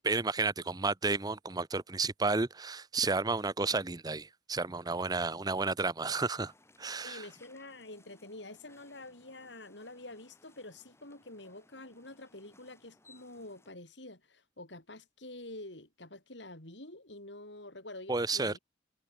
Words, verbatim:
Pero imagínate, con Matt Damon como actor principal, se arma una cosa linda ahí. Se arma una buena, una buena trama. Sí, me suena entretenida. Esa no la había, no la había visto, pero sí como que me evoca alguna otra película que es como parecida. O capaz que, capaz que la vi y no recuerdo. Yo Puede ser.